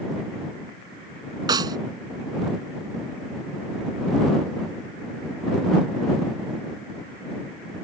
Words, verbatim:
(no speech)